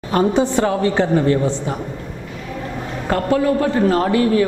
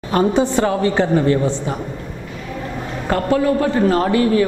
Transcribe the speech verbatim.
అంతఃస్రావీకరణ వ్యవస్థ. కప్పలోపటి నాడీ